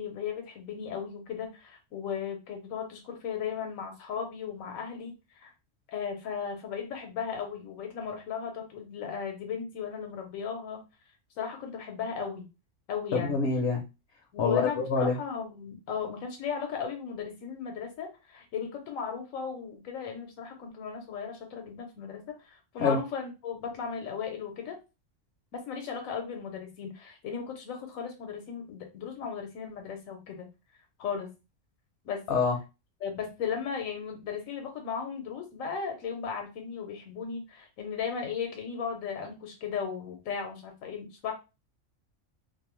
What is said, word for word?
هي بتحبني أوي وكده، وكانت بتقعد تشكر فيّا دايمًا مع أصحابي ومع أهلي. آآ ف فبقيت باحبها أوي، وبقيت لمّا أروح لها تقعد تقول لأ دي بنتي وأنا اللي مربياها. بصراحة كنت باحبها أوي، أوي طب يعني. جميل يعني، والله وأنا برافو عليكِ. بصراحة آمم، آه، ما كانش ليّا علاقة أوي بمدرسين المدرسة، يعني كنت معروفة وكده لإن بصراحة كنت وأنا صغيرة شاطرة جدًا في المدرسة، حلو. فمعروفة إنه باطلع من الأوائل وكده. بس ما ليش علاقة أوي بالمدرسين، لإني ما كنتش باخد خالص مدرسين د دروس مع مدرسين المدرسة وكده، خالص. بس. آه. بس لمّا يعني المدرسين اللي باخد معاهم دروس بقى تلاقيهم بقى عارفينّي وبيحبوني، لإن دايمًا إيه تلاقيني باقعد أنكش كده وبتاع ومش عارفة إيه، مش باع